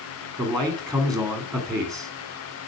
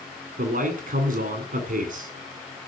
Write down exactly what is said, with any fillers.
The light comes on apace.